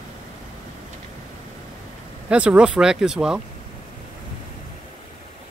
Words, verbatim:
Has a roof rack as well.